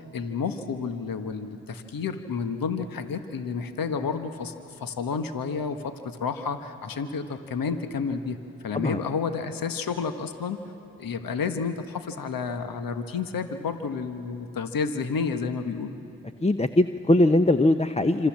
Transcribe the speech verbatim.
المُخ وال والتفكير من ضمن الحاجات اللي محتاجة برضه فص فصلان شوية وفترة راحة عشان تقدر كمان تكمّل بيها، فلمّا طبعًا. يبقى هو ده أساس شغلك أصلًا، يبقى لازم أنت تحافظ على على روتين ثابت برضه للتغذية الذهنية زي ما بيقولوا. أكيد، أكيد كل اللي أنت بتقوله ده حقيقي